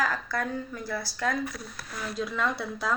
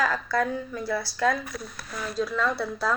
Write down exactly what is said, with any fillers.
akan menjelaskan uh, jurnal tentang